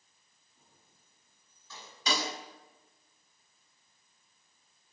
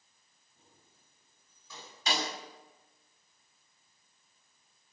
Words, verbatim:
(no speech)